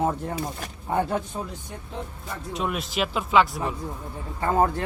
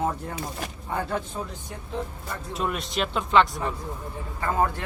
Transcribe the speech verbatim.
original model আর এটা হচ্ছে চল্লিশ ছিয়াত্তর ফ্লেক্সিবল চল্লিশ ছিয়াত্তর ফ্লেক্সিবল এটা দাম অরিজিনাল